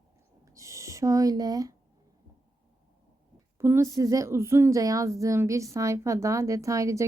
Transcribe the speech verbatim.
Şöyle. Bunu size uzunca yazdığım bir sayfada detaylıca